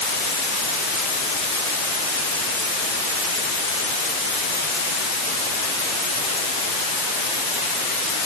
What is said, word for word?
(no speech)